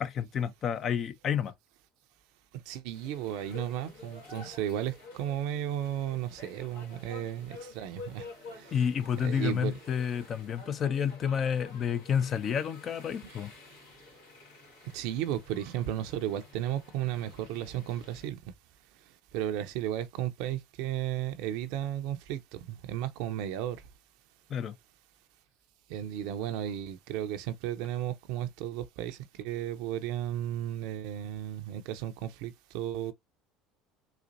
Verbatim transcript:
Argentina está ahí, ahí nomás. Sí, pues ahí nomás, pues, entonces igual es como medio, no sé, pues, eh, extraño. Y Eh, Y pues, hipotéticamente también pasaría el tema de, de quién salía con cada país, pues. sí, pues por ejemplo, nosotros igual tenemos como una mejor relación con Brasil, pues, pero Brasil igual es como un país que evita conflictos, es más como un mediador. Claro. En- Y da- bueno, y creo que siempre tenemos como estos dos países que podrían, eh, en caso de un conflicto,